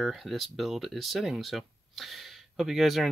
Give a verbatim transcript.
this build is sitting. So hope you guys are